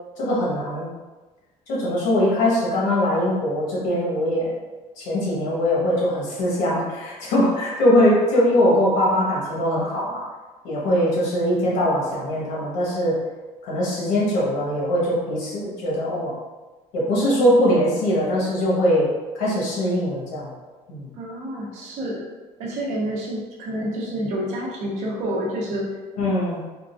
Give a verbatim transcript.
这个很难。就怎么说，我一开始刚刚来英国这边，我也前几年我也会就很思乡，就就会就因为我跟我爸妈感情都很好嘛，也会就是一天到晚想念他们，但是可能时间久了也会就彼此觉得哦，也不是说不联系了，但是就会开始适应了这样。嗯啊，是，而且感觉是可能就是有家庭之后，就是嗯。